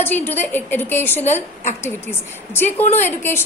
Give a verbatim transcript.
into the educational activities. যে কোনো education